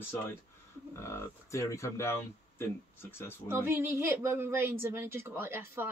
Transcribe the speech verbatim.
side. Uh, Theory come down, didn't successful. I mean, he hit Roman Reigns and then it just got like F five.